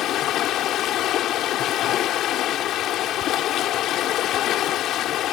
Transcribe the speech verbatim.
(no speech)